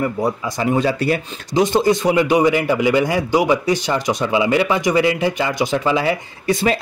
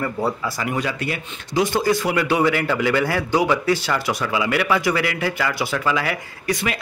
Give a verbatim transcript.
में बहुत आसानी हो जाती है। दोस्तों इस फोन में दो वेरिएंट अवेलेबल हैं, दो बत्तीस चार चौसठ वाला। मेरे पास जो वेरिएंट है चार चौसठ वाला है। इसमें